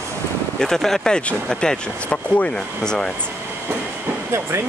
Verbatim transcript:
Это опять же, опять же, спокойно называется.